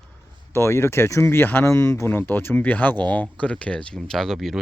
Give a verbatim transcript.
또 이렇게 준비하는 분은 또 준비하고 그렇게 지금 작업이 이루